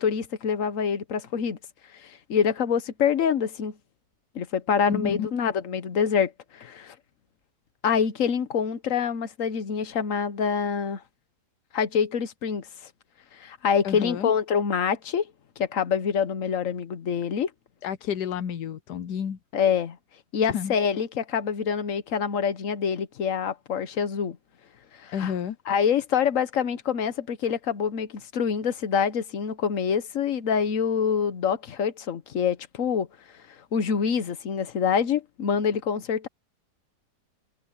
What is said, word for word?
motorista que levava ele para as corridas. E ele acabou se perdendo, assim. Ele foi parar no meio do nada, no meio do deserto. Aí que ele encontra uma cidadezinha chamada Radiator Springs. Aí que ele Aham. encontra o Matt, que acaba virando o melhor amigo dele. Aquele lá meio tonguinho. É. E a Sally, que acaba virando meio que a namoradinha dele, que é a Porsche azul. Aham. Aí a história basicamente começa porque ele acabou meio que destruindo a cidade, assim, no começo. E daí o Doc Hudson, que é tipo o juiz, assim, da cidade, manda ele consertar